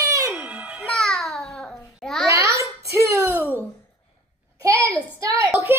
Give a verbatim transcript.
No. Round two. Okay, let's start. Okay.